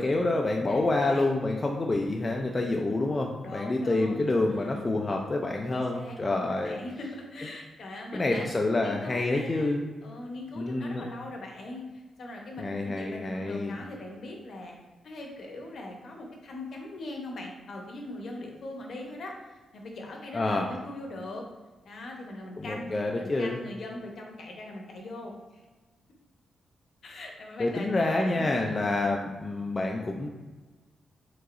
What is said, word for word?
kéo đó bạn bỏ qua luôn, bạn không có bị hả người ta dụ, đúng hông? Bạn đi Đúng, tìm cái đúng. đường mà nó phù hợp với bạn Chính hơn. xác, đúng Trời! vậy. Trời ơi, Cái mình này thật thấy sự là nhiều hay đấy bạn chứ. ờ, nghiên cứu trong đó rất là Ừm. lâu rồi bạn, xong rồi cái mình Hay, cũng tìm hay, ra được đường đó thì hay. bạn biết là nó theo kiểu là có một cái thanh chắn ngang hông bạn? Ờ, kiểu như, người dân địa phương họ đi thôi đó, là phải chở ngay đó lên rồi mới Ờ. chui vô được. Đó, thì mình ngồi mình Cũng ô canh, kê đó mình canh chứ. người dân từ trong chạy ra rồi mình chạy vô. Rồi mới Vậy tính lên ra á được. nha Ừm. là, ừm, bạn cũng